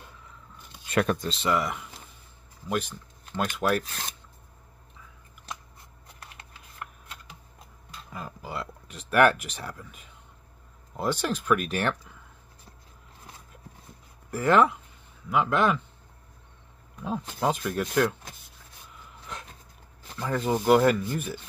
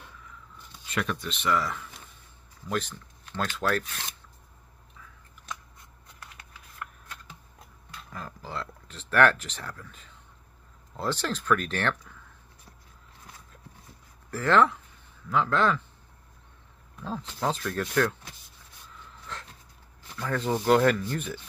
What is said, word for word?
Check out this uh, moist, moist wipe. Oh, well, that just that just happened. Well, this thing's pretty damp. Yeah, not bad. Well, it smells pretty good too. Might as well go ahead and use it.